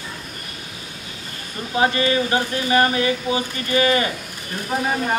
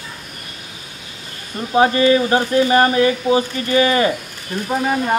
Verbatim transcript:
शिल्पा जी उधर से मैम एक पोस्ट कीजिए। शिल्पा मैम